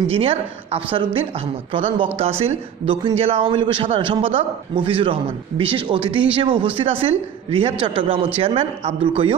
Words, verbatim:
Engineer Afsaruddin Ahmad. প্রধান বক্তা আছিল দক্ষিণ জেলা আওয়ামী লীগের সাধারণ সম্পাদক মফিজুর রহমান। বিশেষ অতিথি হিসেবে উপস্থিত আছেন রিহ্যাব চট্টগ্রামের চেয়ারম্যান আব্দুল কয়ুম।